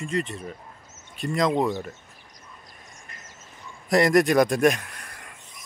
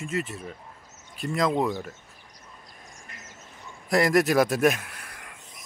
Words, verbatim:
춘주지를 김양호열에 해인대 지라던데